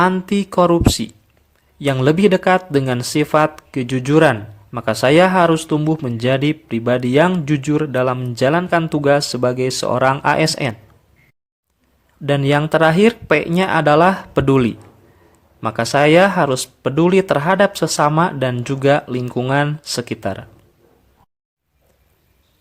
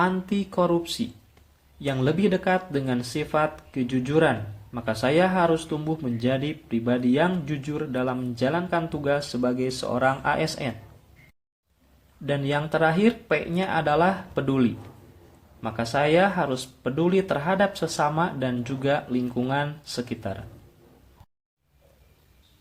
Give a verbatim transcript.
anti korupsi yang lebih dekat dengan sifat kejujuran, maka saya harus tumbuh menjadi pribadi yang jujur dalam menjalankan tugas sebagai seorang A S N. Dan yang terakhir, P-nya adalah peduli. Maka saya harus peduli terhadap sesama dan juga lingkungan sekitar.